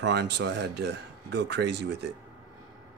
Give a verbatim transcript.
prime, so I had to go crazy with it.